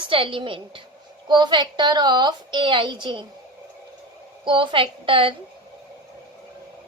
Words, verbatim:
element, cofactor of A I J, cofactor